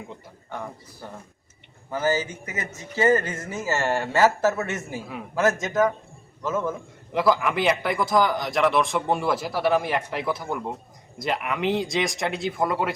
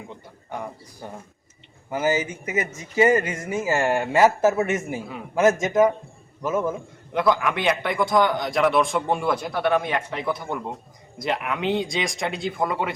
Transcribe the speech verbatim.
করতাম। আচ্ছা, মানে এই দিক থেকে জিকে, রিজনিং, ম্যাথ, তারপর রিজনিং, মানে যেটা বলো বলো। দেখো, আমি একটাই কথা, যারা দর্শক বন্ধু আছে তাদের আমি একটাই কথা বলবো যে আমি যে স্ট্র্যাটেজি ফলো করেছি